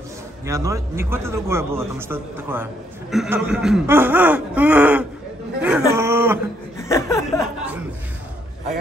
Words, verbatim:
Ни одно, ни какое-то другое было, потому что такое.